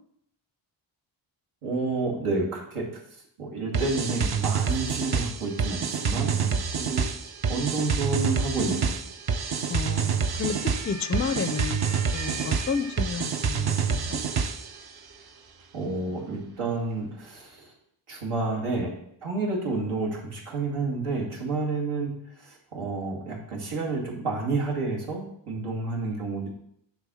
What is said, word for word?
어 네. 그렇게 뭐 일 때문에 많이 신경 쓰고 있지는 않지만 그래도 어느 정도는 하고 있는 것 같아요. 어 그러면 특히 주말에는 또 어떤 취미활동을 하시죠? 어 일단 주말에 평일에도 운동을 조금씩 하긴 하는데 주말에는 어 약간 시간을 좀 많이 할애해서 운동하는 경우도